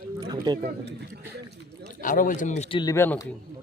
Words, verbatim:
ওটাই তো। আরো বলছে মিষ্টি লিবে নাকি?